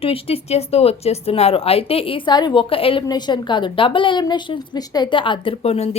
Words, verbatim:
Twist ఇచ్చేస్తూ వచ్చేస్తున్నారు. అయితే ఈసారి ఒక ఎలిమినేషన్ కాదు, డబుల్ ఎలిమినేషన్ ట్విస్ట్ అయితే అదిరిపోనుంది.